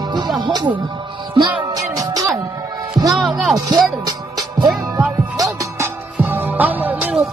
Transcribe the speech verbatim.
to the home. Now I'm getting started. Now I got a burden. Everybody's hungry. I'm a little